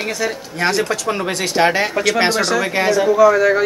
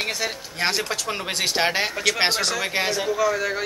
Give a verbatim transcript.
Sir यहाँ से पचपन रुपए से स्टार्ट है, ये पैंसठ रुपए का है सर।